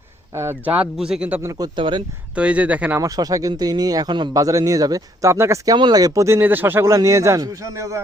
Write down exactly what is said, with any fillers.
জাত বুঝে কিন্তু আপনারা করতে পারেন। তো এই যে দেখেন আমার শশা কিন্তু ইনি এখন বাজারে নিয়ে যাবে। তো আপনার কাছে কেমন লাগে প্রতিদিন এই যে শশাগুলো নিয়ে যান?